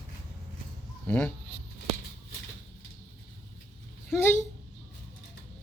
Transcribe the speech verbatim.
หืม